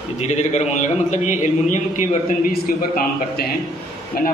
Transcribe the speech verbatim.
धीरे धीरे गर्म होने लगा, मतलब ये एल्युमिनियम के बर्तन भी इसके ऊपर काम करते हैं। मैंने